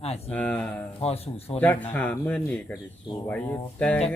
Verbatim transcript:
อ่าสิพอสู่โซนจักหาหมื่นนี่ก็สิสู้ไว้อยู่แต่